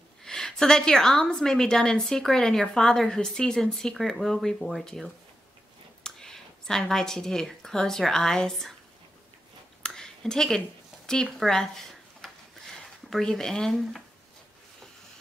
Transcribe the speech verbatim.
so that your alms may be done in secret, and your Father who sees in secret will reward you. So I invite you to close your eyes and take a deep breath. Breathe in